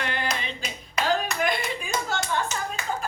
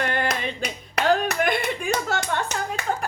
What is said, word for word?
birthday, happy birthday. Natataas namin ito.